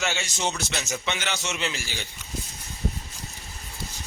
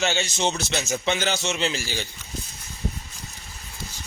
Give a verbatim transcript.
Soap dispenser पंद्रह सौ रुपये मिल जाएगा।